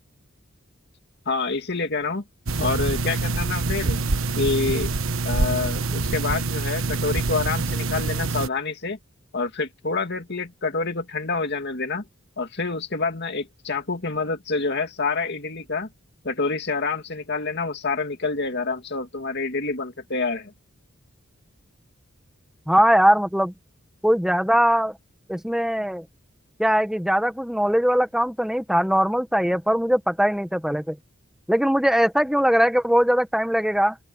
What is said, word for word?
हाँ, इसीलिए कह रहा हूँ। और क्या करना ना फिर कि अ, उसके बाद जो है कटोरी को आराम से निकाल लेना सावधानी से, और फिर थोड़ा देर के लिए कटोरी को ठंडा हो जाने देना। और फिर उसके बाद ना एक चाकू की मदद से जो है सारा इडली का कटोरी से आराम से निकाल लेना, वो सारा निकल जाएगा आराम से और तुम्हारी इडली बनकर तैयार है। हाँ यार, मतलब कोई ज्यादा इसमें क्या है कि ज्यादा कुछ नॉलेज वाला काम तो नहीं था, नॉर्मल सा ही है, पर मुझे पता ही नहीं था पहले से। लेकिन मुझे ऐसा क्यों लग रहा है कि बहुत ज्यादा टाइम लगेगा?